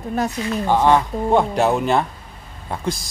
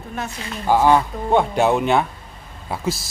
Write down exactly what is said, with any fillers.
Tunas ini. Ah, satu. Wah, daunnya bagus.